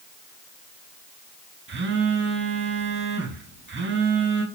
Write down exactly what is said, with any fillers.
(no speech)